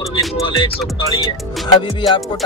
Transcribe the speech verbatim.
एक सौ इकतालीस है। अभी भी आपको